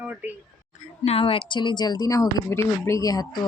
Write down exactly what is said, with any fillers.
ನೋಡ್ರಿ ನಾವು ಆ್ಯಕ್ಚುಲಿ ಜಲ್ದಿನ ಹೋಗಿದ್ವಿ ರೀ ಹುಬ್ಳಿಗೆ ಹತ್ತು